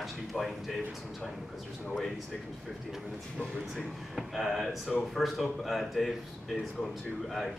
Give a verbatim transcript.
actually buying David some time because there's no way he's sticking to fifteen minutes, but we'll see. Uh, so first up, uh, Dave is going to uh,